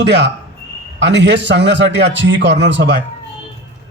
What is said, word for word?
द्या आणि हेच सांगण्यासाठी आजची ही कॉर्नर सभा आहे.